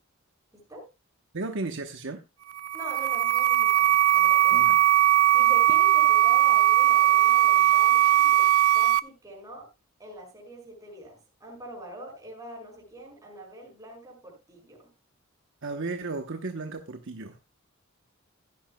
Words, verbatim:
¿Listo? ¿Tengo que iniciar sesión? No, no, no, no es necesario. Vale. Dice, ¿quién interpretaba a Aurora Magdalena del Barman de Casi que no en la serie Siete Vidas? Amparo Baró, Eva no sé quién, Anabel Blanca Portillo. A ver, o creo que es Blanca Portillo.